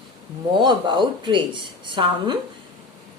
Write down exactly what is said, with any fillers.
More about trees. Some